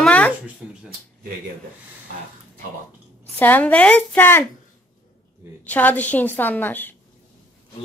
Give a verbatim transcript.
Tamam. Düşmüşsündür sen. Direkt evde. Ayak, taban. Sen ve sen. Evet. Çağ dışı insanlar.